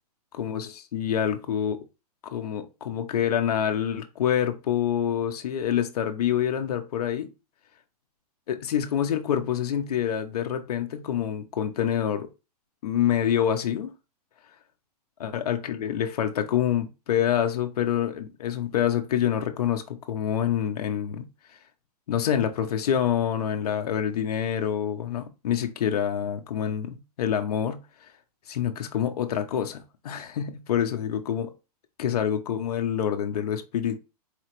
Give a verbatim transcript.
como si algo, como, como que de la nada el cuerpo, sí, el estar vivo y el andar por ahí. Eh, Sí, es como si el cuerpo se sintiera de repente como un contenedor medio vacío, a- al que le, le falta como un pedazo, pero es un pedazo que yo no reconozco como en, en no sé, en la profesión o en la, o en el dinero, ¿no? Ni siquiera como en el amor, sino que es como otra cosa. Por eso digo como que es algo como el orden de lo espiritual,